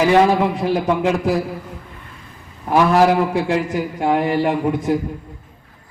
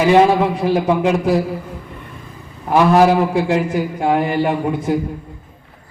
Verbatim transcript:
കല്യാണ ഫംഗ്ഷനിൽ പങ്കെടുത്ത് ആഹാരമൊക്കെ കഴിച്ച് ചായയെല്ലാം കുടിച്ച്